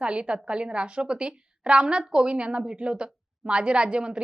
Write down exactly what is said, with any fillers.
साली तत्कालीन राष्ट्रपती रामनाथ कोविंद यांना भेटलं होतं. माजी राज्यमंत्री